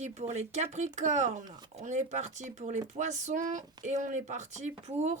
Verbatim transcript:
Pour les Capricornes, on est parti pour les Poissons et on est parti pour